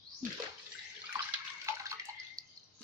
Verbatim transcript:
(no speech)